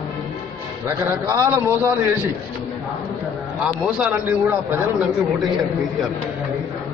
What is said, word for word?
రకరకాల మోసాలు చేసి ఆ మోసాలన్నీ కూడా ప్రజలను నమ్మి ఓటేశారు కేసీఆర్.